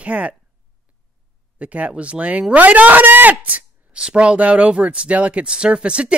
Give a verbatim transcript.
cat. The cat was laying right on it! Sprawled out over its delicate surface, it